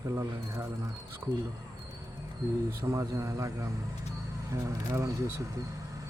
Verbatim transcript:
పిల్లల హేళన స్కూల్లో ఈ సమాజం ఎలాగా హేళన చేసిద్ది